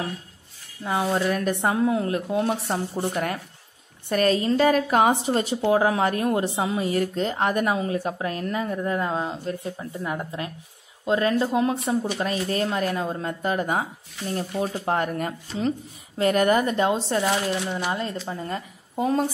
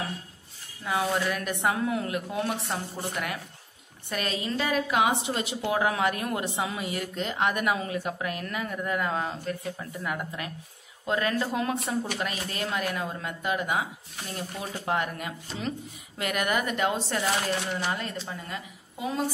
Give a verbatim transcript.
நான் ஒரு ரெண்டு சம் உங்களுக்கு ஹோம்வொர்க் சம் கொடுக்குறேன் சரியா. இன்டைரக்ட் காஸ்ட் வச்சு போடுற மாதிரியும் ஒரு சம் இருக்குது. அதை நான் உங்களுக்கு அப்புறம் என்னங்கிறத நான் வெரிஃபை பண்ணிட்டு நடத்துகிறேன். ஒரு ரெண்டு ஹோம்வொர்க் சம் கொடுக்குறேன். இதே மாதிரியான ஒரு மெத்தடு தான், நீங்கள் போட்டு பாருங்கள். வேறு ஏதாவது டவுட்ஸ் ஏதாவது இருந்ததுனால இது பண்ணுங்கள். ஹோம்வொர்க்